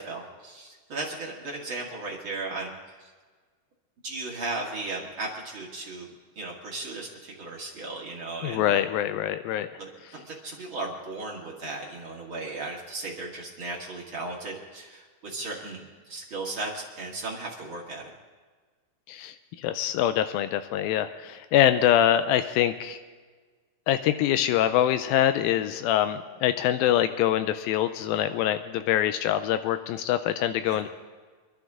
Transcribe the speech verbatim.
F L. So that's a good, good example right there on, do you have the um, aptitude to, you know, pursue this particular skill, you know, and uh, Right, right, right, right. look, some, some people are born with that, you know, in a way. I have to say they're just naturally talented with certain skill sets, and some have to work at it. Yes. Oh, definitely, definitely. Yeah. And uh, I think I think the issue I've always had is um, I tend to like go into fields when I when I the various jobs I've worked and stuff. I tend to go Yeah. into